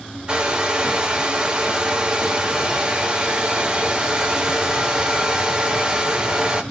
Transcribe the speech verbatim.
(no speech)